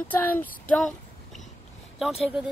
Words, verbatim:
Sometimes don't don't take with